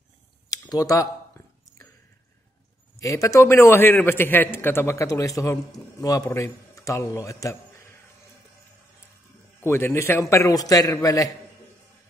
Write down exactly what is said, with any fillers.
Tuota, eipä tuo minua hirveästi hetkätä, vaikka tulisi tuohon naapurin talloon, että kuitenkin se on perustervele.